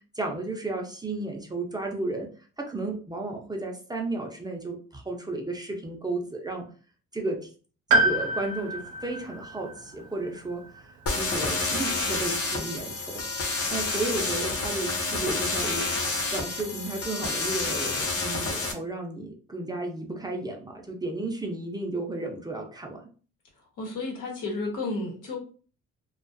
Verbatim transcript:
讲的就是要吸引眼球、抓住人，他可能往往会在三秒之内就抛出了一个视频钩子，让这个听这个观众就非常地好奇，或者说那个立刻被吸引眼球。那所以我觉得它的区别就在于短视频它更好地利用了人的心理，然后让你更加移不开眼吧，就点进去你一定就会忍不住要看完。哦，所以它其实更就